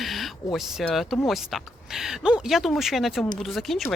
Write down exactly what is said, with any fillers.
Ось, тому ось так. Ну, я думаю, що я на цьому буду закінчувати.